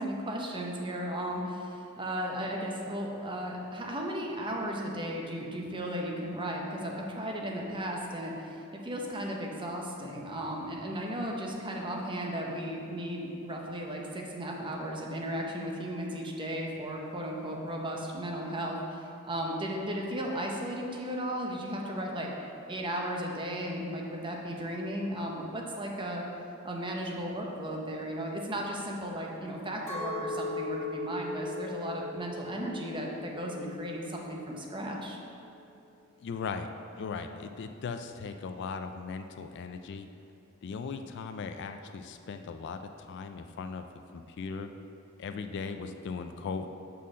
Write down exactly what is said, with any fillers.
Any questions here? Um, uh, I guess, well, uh, h- how many hours a day do you, do you feel that you can write? Because I've, I've tried it in the past and it feels kind of exhausting. Um, and, and I know just kind of offhand that we need roughly like six and a half hours of interaction with humans each day for quote unquote robust mental health. Um, did it, did it feel isolating to you at all? Did you have to write like eight hours a day? And like, would that be draining? Um, what's like a, a manageable workload there? You know, it's not just simple like, you know, factory work or something where it can be mindless. There's a lot of mental energy that, that goes into creating something from scratch. You're right. You're right. It, it does take a lot of mental energy. The only time I actually spent a lot of time in front of the computer every day was doing code,